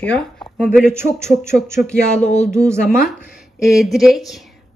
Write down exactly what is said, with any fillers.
Ama böyle çok çok çok çok yağlı olduğu zaman e, direkt